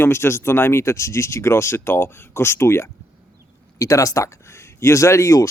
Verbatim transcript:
Myślę, że co najmniej te trzydzieści groszy to kosztuje. I teraz tak, jeżeli już